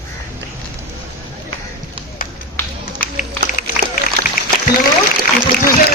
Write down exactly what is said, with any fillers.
ఇప్పుడు చూసారు